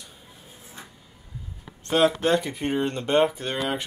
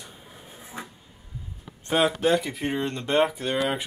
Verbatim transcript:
In fact, that computer in the back there actually